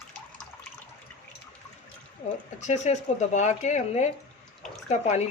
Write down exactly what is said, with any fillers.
और अच्छे से इसको दबा के हमने इसका पानी